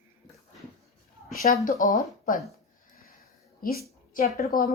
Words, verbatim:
शब्द और पद। इस चैप्टर को हम